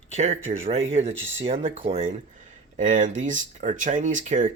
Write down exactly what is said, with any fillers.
characters right here that you see on the coin, and these are Chinese characters.